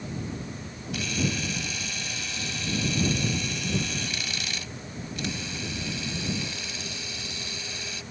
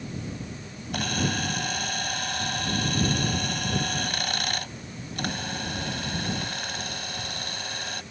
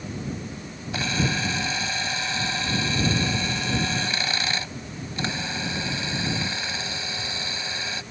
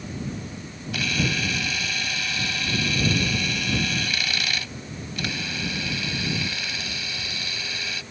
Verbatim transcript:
(no speech)